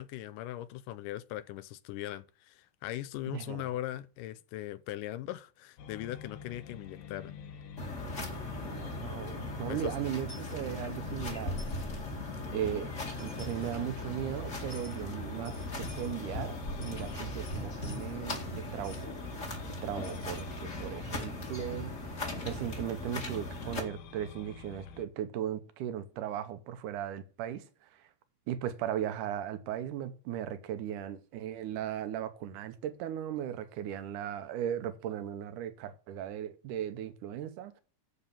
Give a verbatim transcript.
que llamar a otros familiares para que me sostuvieran. Ahí estuvimos una hora, este, peleando debido a que no quería que me inyectaran. No, Me mira, a sos- mí me sucede algo similar. Eh, y también me da mucho miedo, pero yo más que pelear, mira que fue como que me, me traumó, traumó porque, por ejemplo, recientemente me tuve que poner tres inyecciones, te, te- tuve que ir a un trabajo por fuera del país y pues para viajar a- al país me, me requerían eh, la, la vacuna del tétano, me requerían la, eh, reponerme una recarga de, de, de influenza